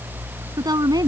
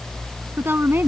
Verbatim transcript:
So they'll remain